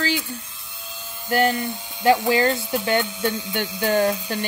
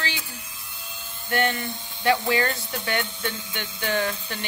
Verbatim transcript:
then that wears the bed, the, the, the, the